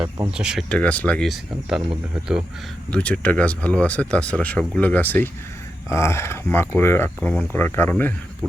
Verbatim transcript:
পঞ্চাশ ষাটটা গাছ লাগিয়েছিলাম, তার মধ্যে হয়তো দু চারটা গাছ ভালো আছে, তাছাড়া সবগুলো গাছেই মাকড়ের আক্রমণ করার কারণে